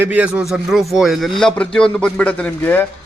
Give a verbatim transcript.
A B S sun roof ಎಲ್ಲ ಪ್ರತಿಯೊಂದು ಬಂದ್ಬಿಡುತ್ತೆ ನಿಮಗೆ